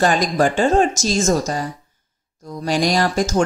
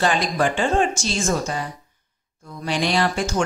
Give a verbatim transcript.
Garlic butter और चीज़ होता है। तो मैंने यहाँ पे थोड़े